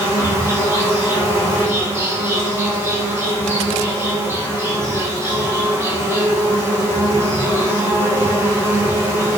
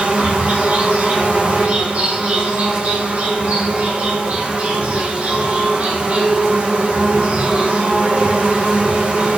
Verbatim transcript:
(no speech)